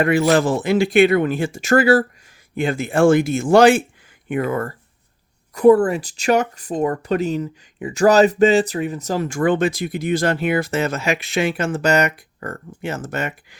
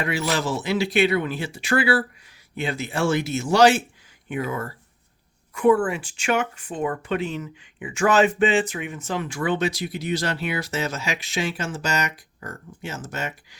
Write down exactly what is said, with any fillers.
battery level indicator when you hit the trigger. You have the L E D light, your quarter inch chuck for putting your drive bits or even some drill bits you could use on here if they have a hex shank on the back, or yeah, on the back.